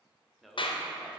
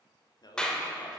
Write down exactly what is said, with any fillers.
No,